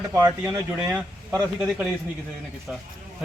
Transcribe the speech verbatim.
ਪਾਰਟੀਆਂ ਨਾਲ ਜੁੜੇ ਆ, ਪਰ ਅਸੀਂ ਕਦੇ ਕਲੇਸ਼ ਨਹੀਂ ਕਿਸੇ ਨੇ ਕੀਤਾ।